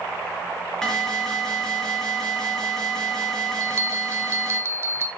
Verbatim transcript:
(no speech)